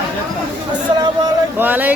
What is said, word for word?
আসসালামু আলাইকুম।